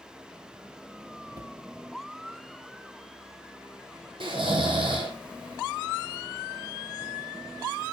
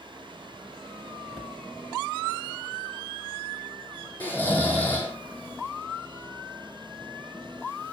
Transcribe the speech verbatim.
(no speech)